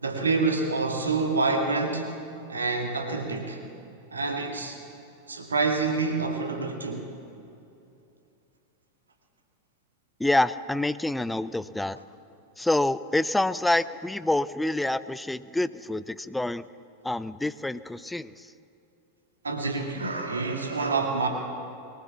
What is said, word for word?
The flavors are so vibrant and authentic, and it's surprisingly affordable too. Yeah, I'm making a note of that. So it sounds like we both really appreciate good food, exploring um different cuisines. Absolutely. It's one of my